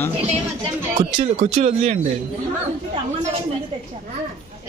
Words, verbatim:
కుర్చీలు కుర్చీలు వదిలేయండి.